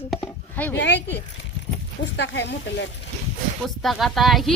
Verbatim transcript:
आहे की पुस्तक आहे मोठं लट पुस्तक आता ही